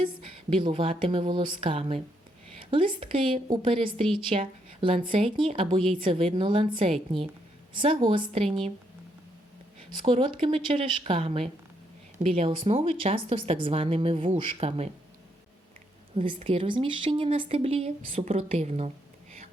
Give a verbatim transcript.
з білуватими волосками. Листки у перестріччя ланцетні або яйцевидно-ланцетні, загострені, з короткими черешками, біля основи часто з так званими вушками. Листки розміщені на стеблі супротивно.